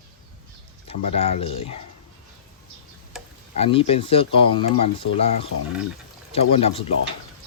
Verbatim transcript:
ธรรมดาเลยอันนี้เป็นเสื้อกรองน้ำมันโซล่าของเจ้าอ้วนดำสุดหล่อ